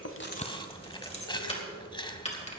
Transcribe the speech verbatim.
(no speech)